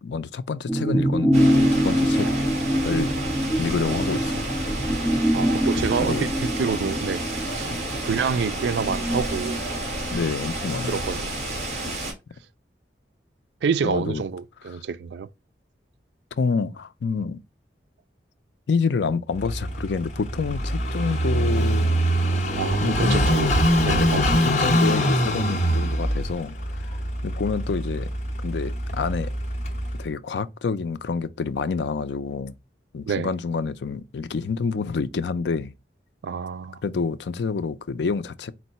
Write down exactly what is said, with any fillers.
먼저 첫 번째 책은 읽었는데 두 번째 책을 읽으려고 하고 있어요. 아, 또 제가 얼핏 듣기로도 네, 분량이 꽤나 많다고 네, 엄청 많아요. 들었거든요. 페이지가 어느 그래가지고 정도 되는 책인가요? 보통 한 페이지를 안, 안 봐서 잘 모르겠는데 보통 책 정도 보통 책 정도 정도의 사정도가 돼서 근데 보면 또 이제 근데 안에 되게 과학적인 그런 것들이 많이 나와가지고 네. 중간중간에 좀 읽기 힘든 부분도 있긴 한데 아, 그래도 전체적으로 그 내용 자체가